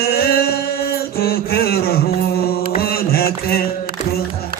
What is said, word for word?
ትክርሁ ለቅዱሳን